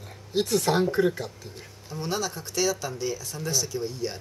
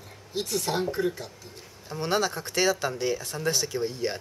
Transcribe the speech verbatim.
いつさん来るかっていう。もうなな確定だったんでさん出しとけばいいやっ